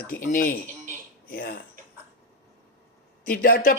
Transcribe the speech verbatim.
ini ya tidak ada